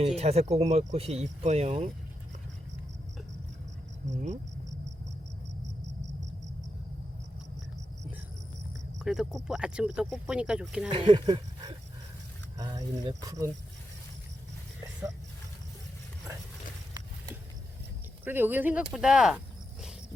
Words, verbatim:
네, 자색 고구마 꽃이 이뻐요. 응? 그래도 꽃 보, 아침부터 꽃 보니까 좋긴 하네. 아, 이놈의 풀은 됐어. 그래도 여기는 생각보다